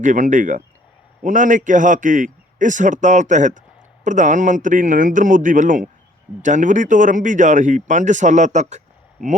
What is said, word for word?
ਅੱਗੇ ਵੰਡੇਗਾ। ਉਹਨਾਂ ਨੇ ਕਿਹਾ ਕਿ ਇਸ ਹੜਤਾਲ ਤਹਿਤ ਪ੍ਰਧਾਨ ਮੰਤਰੀ ਨਰਿੰਦਰ ਮੋਦੀ ਵੱਲੋਂ ਜਨਵਰੀ ਤੋਂ ਆਰੰਭੀ ਜਾ ਰਹੀ ਪੰਜ ਸਾਲਾਂ ਤੱਕ